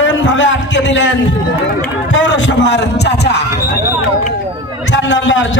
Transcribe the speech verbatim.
ভাবে আটকে দিলেন পৌরসভার চাচা। চার নম্বর